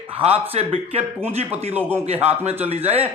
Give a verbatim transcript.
हाथ से बिक के पूंजीपति लोगों के हाथ में चली जाए